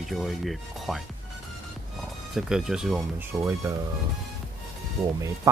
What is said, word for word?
就会越快。哦，这个就是我们所谓的我没办